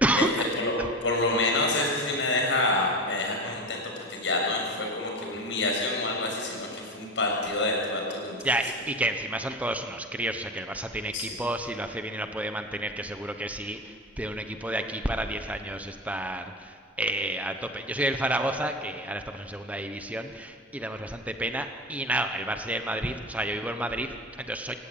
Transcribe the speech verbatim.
Por, por lo menos eso sí me deja, me deja contento porque ya no fue como que una humillación o algo así, sino que fue un partido de tú a tú. Ya, y que encima son todos unos críos, o sea que el Barça tiene equipo, si lo hace bien y lo puede mantener, que seguro que sí, tiene un equipo de aquí para diez años estar eh, a tope. Yo soy del Zaragoza, que ahora estamos en segunda división y damos bastante pena, y nada, el Barça y el Madrid, o sea yo vivo en Madrid, entonces soy